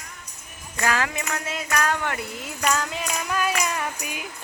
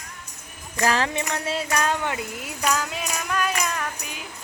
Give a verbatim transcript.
રામ મને ગાવડી દામેણા માયા આપી